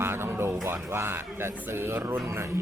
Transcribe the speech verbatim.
ป้าต้องดูก่อนว่าจะซื้อรุ่นไหน